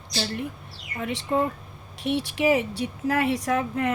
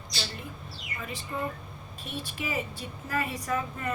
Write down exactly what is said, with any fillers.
कर ली और इसको खींच के जितना हिसाब